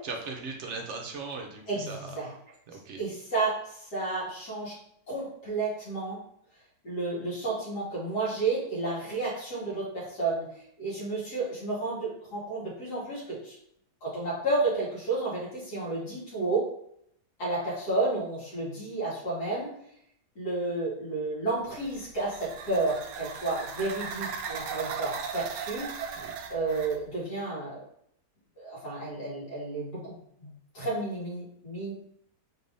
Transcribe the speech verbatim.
Tu as prévenu ton intention et du coup ça Exact OK. et ça ça change complètement le le sentiment que moi j'ai et la réaction de l'autre personne et je me suis je me rends de rends compte de plus en plus que ch quand on a peur de quelque chose, en vérité, si on le dit tout haut à la personne ou on se le dit à soi-même, le le l'emprise qu'a cette peur, qu'elle soit véridique ou qu'elle soit perçue, Oui. heu, devient, heu, enfin elle elle elle est beaucoup très minimi mi